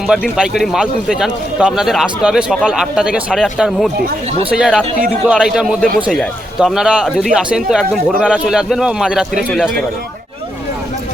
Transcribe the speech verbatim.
সোমবার দিন পাইকারি মাল তুলতে চান তো আপনাদের আসতে হবে সকাল আটটা থেকে সাড়ে আটটার মধ্যে, বসে যায় রাত্রি দুটো আড়াইটার মধ্যে বসে যায়। তো আপনারা যদি আসেন তো একদম ভোরবেলা চলে আসবেন বা মাঝরাত্রিরে চলে আসতে পারেন।